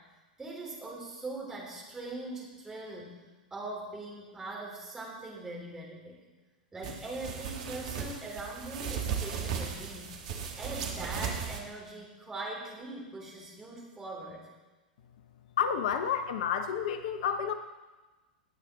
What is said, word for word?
There is also that strange thrill of being part of something very, very big. Like every person around you is chasing a dream, and that energy quietly pushes you forward. And when I imagine waking up in a